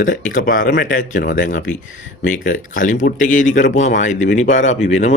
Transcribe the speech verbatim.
එකපාරම attach වෙනවා. දැන් අපි මේක කලින් පුට් එකේදී කරපුවාම ආයෙ දෙවෙනි පාර අපි වෙනම